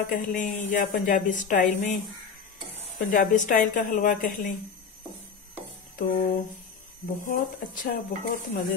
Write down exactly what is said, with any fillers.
कह लें या पंजाबी स्टाइल में, पंजाबी स्टाइल का हलवा कह लें, तो बहुत अच्छा, बहुत मजे